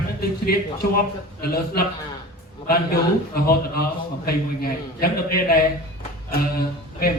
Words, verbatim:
គឺជ្រៀតជាប់ទៅលើស្លឹកបានយូររហូតដល់ยี่สิบមួយថ្ងៃអញ្ចឹងដល់ពេលដែលអឺ